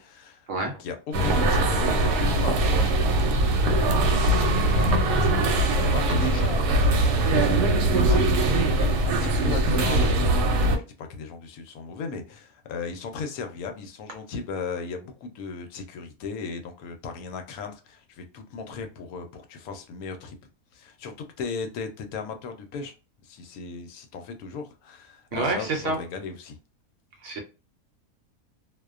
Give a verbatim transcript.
Ouais. Qu'il y a aucune raison. Je dis pas que les gens du sud sont mauvais, mais euh, ils sont très serviables, ils sont gentils, bah, il y a beaucoup de, de sécurité et donc euh, t'as rien à craindre. Je vais tout te montrer pour, euh, pour que tu fasses le meilleur trip. Surtout que t'es, t'es, t'es amateur de pêche, si, c'est, si t'en fais toujours, Ouais, euh, c'est tu vas te ça. régaler aussi. C'est